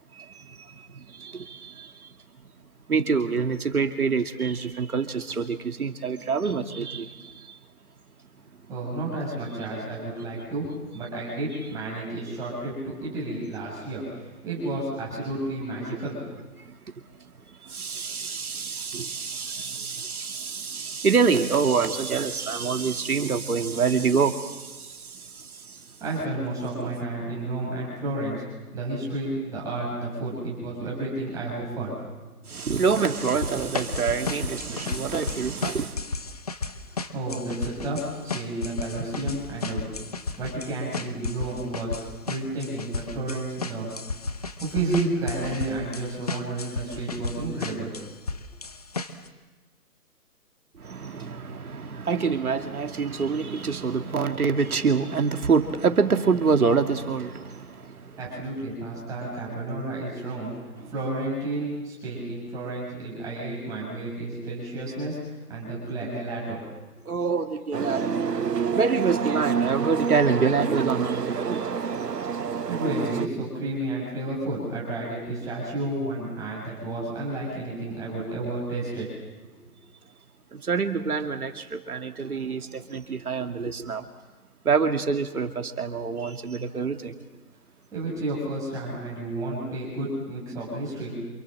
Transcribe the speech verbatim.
Me too, and it's a great way to experience different cultures through their cuisines. Have you traveled much lately? Uh, not as much as I would like to, but I did manage a short trip to Italy last year. It was absolutely magical. Italy! Oh, I'm so jealous. I'm always dreamed of going. Where did you go? I spent most of my time in Rome and Florence. The history, the art, the food, it was everything I hoped for. Rome and Florence are the Caribbean destination. What I feel. Oh, that's a tough. Seeing the Colosseum and the Vatican in Rome was breathtaking, but Florence, the Uffizi Gallery and just wandering the streets was incredible. I can imagine. I've seen so many pictures of the Ponte Vecchio and the food. I bet the food was out of this world. Absolutely, pasta carbonara is Rome. Florentine steak in Florence, it, I ate my weight is deliciousness and the gla- gelato. Oh, the gelato. Very much divine. I've heard Italian gelato is on one of the favorites. It really is so creamy and flavorful. I tried a pistachio one and that was unlike anything I would ever tasted. I'm starting to plan my next trip, and Italy is definitely high on the list now. Where would you suggest for a first time or wants a bit of everything? If it's your first time and you want a good mix of history,